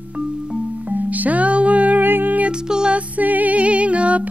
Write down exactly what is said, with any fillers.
showering its blessing upon